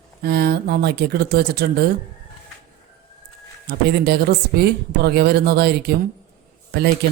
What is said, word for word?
നന്നാക്കിയൊക്കെ എടുത്ത് വെച്ചിട്ടുണ്ട്. അപ്പോൾ ഇതിൻ്റെയൊക്കെ റെസിപ്പി പുറകെ വരുന്നതായിരിക്കും. അപ്പോൾ ലൈക്ക്